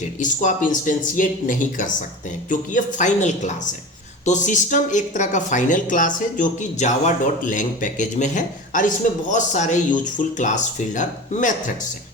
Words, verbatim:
इसको आप इंस्टेंशिएट नहीं कर सकते हैं क्योंकि ये फाइनल क्लास है। तो सिस्टम एक तरह का फाइनल क्लास है जो कि जावा डॉट लैंग पैकेज में है और इसमें बहुत सारे यूजफुल क्लास फिल्डर मेथड्स हैं।